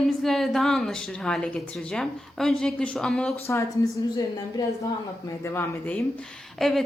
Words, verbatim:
Bizlerle daha anlaşılır hale getireceğim. Öncelikle şu analog saatimizin üzerinden biraz daha anlatmaya devam edeyim. Evet.